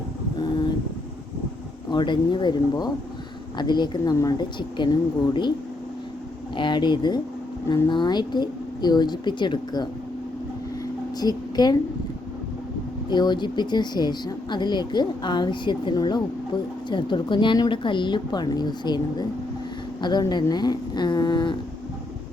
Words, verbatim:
ഉടഞ്ഞ് വരുമ്പോൾ അതിലേക്ക് നമ്മളുടെ ചിക്കനും കൂടി ആഡ് ചെയ്ത് നന്നായിട്ട് യോജിപ്പിച്ചെടുക്കുക. ചിക്കൻ യോജിപ്പിച്ച ശേഷം അതിലേക്ക് ആവശ്യത്തിനുള്ള ഉപ്പ് ചേർത്ത് കൊടുക്കുക. ഞാനിവിടെ കല്ലുപ്പാണ് യൂസ് ചെയ്യുന്നത്, അതുകൊണ്ട് തന്നെ